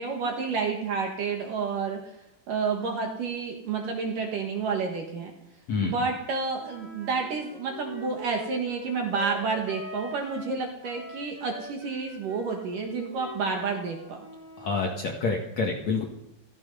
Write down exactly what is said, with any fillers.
वो बहुत ही light hearted और अ, बहुत ही मतलब इंटरटेनिंग वाले देखे हैं। हुँ। बट दैट इज़ मतलब वो ऐसे नहीं है कि मैं बार-बार देख पाऊँ, पर मुझे लगता है कि अच्छी सीरीज़ वो होती है जिनको आप बार-बार देख पाओ। अच्छा, करेक्ट, करेक्ट, बिल्कुल।